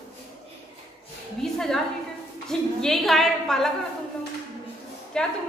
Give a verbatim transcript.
बीस हजार लीटर यही गाय पाला करो तुम लोग क्या तुम